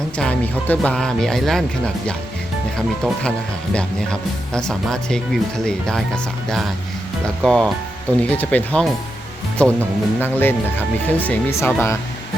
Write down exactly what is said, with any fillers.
ล้างจานมีเคาน์เตอร์บาร์มีไอแลนด์ขนาดใหญ่นะครับมีโต๊ะทานอาหารแบบนี้ครับและสามารถเทควิวทะเลได้กระสระได้แล้วก็ตรงนี้ก็จะเป็นห้องโซนของมุมนั่งเล่นนะครับมีเครื่องเสียงมีซาวบาร์